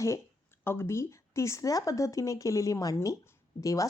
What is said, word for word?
आहे अगदी तिसऱ्या पद्धतीने केलेली मांडणी. देवा